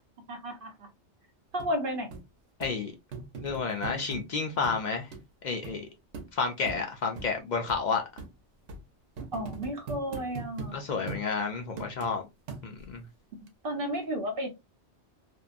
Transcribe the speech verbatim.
ข้างบนไปไหนไอเรื่องอะไรนะชิงจิ้งฟาร์มไหมไอไอฟาร์มแกะอะฟาร์มแกะบนเขาอะอ๋อไม่เคยอ่ะก็สวยเหมือนกันผมก็ชอบตอนนั้นไม่ถือว่าไป